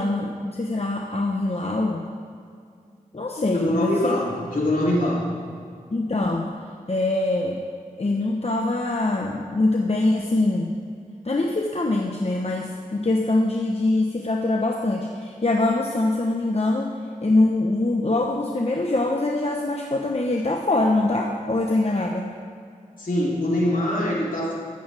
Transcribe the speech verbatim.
Não sei se era Al Hilal. Não sei, Jogou no Al mas Hilal. ele. Jogou no Al Hilal. Então, é, ele não estava muito bem, assim, não é nem fisicamente, né? Mas em questão de, de se fraturar bastante. E agora no Santos, se eu não me engano, ele não- não- logo nos primeiros jogos ele já se machucou também. Ele tá fora, não tá? Ou eu tô enganada? Sim, o Neymar, ele tá